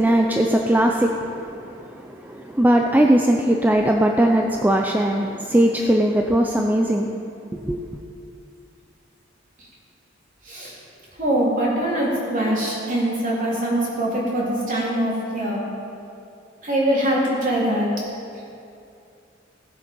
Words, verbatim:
Spinach is a classic, but I recently tried a butternut squash and sage filling that was amazing. Oh, butternut squash and saba sounds perfect for this time of year. I will have to try that.